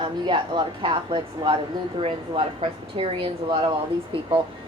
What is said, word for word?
Um, you got a lot of Catholics, a lot of Lutherans, a lot of Presbyterians, a lot of all these people.